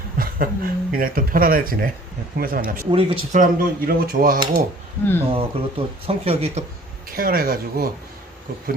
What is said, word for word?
음. 그냥 또 편안해지네. 품에서 만납시다. 우리 그 집사람도 이런 거 좋아하고 음. 어 그리고 또 성격이 또 케어해가지고 그